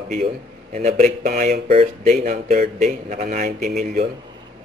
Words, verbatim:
Yun. And na-break pa nga yung first day ng third day. Naka ninety million.